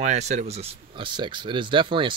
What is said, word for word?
Why I said it was a, a six. It is definitely a